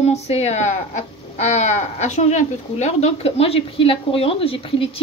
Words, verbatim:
commencer à, à, à changer un peu de couleur. Donc moi j'ai pris la coriandre, j'ai pris les